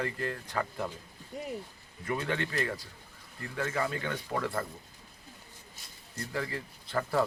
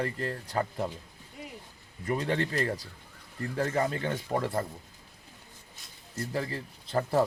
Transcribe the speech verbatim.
তারিখে ছাড়তে হবে, জমিদারি পেয়ে গেছে। তিন তারিখে আমি এখানে স্পটে থাকবো, তিন তারিখে ছাড়তে হবে।